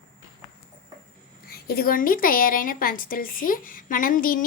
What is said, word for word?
ఇదిగోండి తయారైన పంచతులసి. మనం దీన్ని